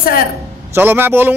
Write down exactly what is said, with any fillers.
sir चलो मैं बोलूँ